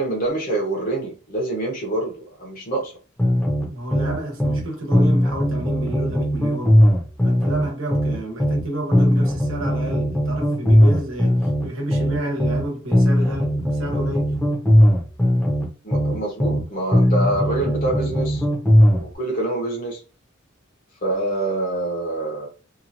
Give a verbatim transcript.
ده مش هيغرني، لازم يمشي برضه، مش ناقصه. ما هو اللعبة أصل مشكلته إن هو جايب بحوالي تمانين مليون ولا مية مليون يورو، فأنت لما هتبيعه محتاج تبيعه برضه بنفس السعر على الأقل. أنت عارف بيبيز ما بيحبش يبيع اللعيبة بسعر أقل، بسعر قليل. مظبوط، ما انت الراجل بتاع بيزنس وكل كلامه بيزنس، ف